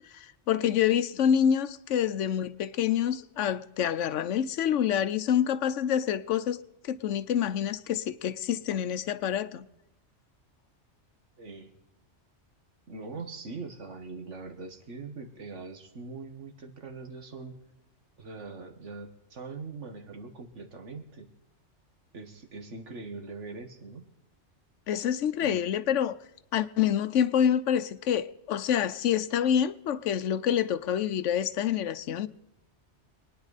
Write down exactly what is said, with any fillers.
Porque yo he visto niños que desde muy pequeños ah, te agarran el celular y son capaces de hacer cosas que tú ni te imaginas que, sí, que existen en ese aparato. Sí. No, sí, o sea, y la verdad es que de edades muy, muy tempranas ya son, o sea, ya saben manejarlo completamente. Es, es increíble ver eso, ¿no? Eso es increíble, pero al mismo tiempo a mí me parece que, o sea, sí está bien porque es lo que le toca vivir a esta generación.